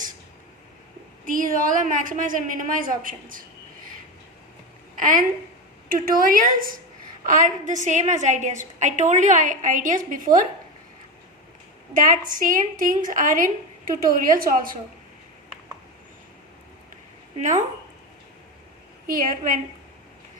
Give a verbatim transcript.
These all are maximize and minimize options. And tutorials are the same as ideas. I told you ideas before. That same things are in tutorials also. Now here when